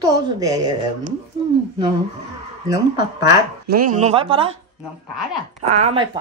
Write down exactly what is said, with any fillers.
gostoso dele. Não, não, não para. Não, não vai parar? Não para? Ah, mas para.